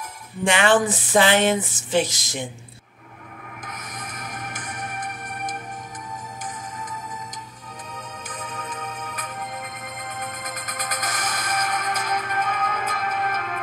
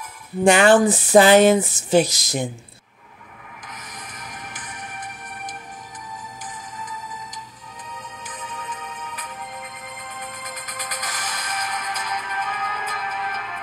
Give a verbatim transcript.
Noun science fiction.